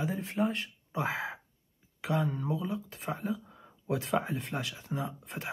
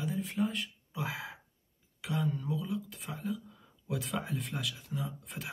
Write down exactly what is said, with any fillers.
هذا الفلاش راح كان مغلق تفعله، وتفعل الفلاش أثناء فتح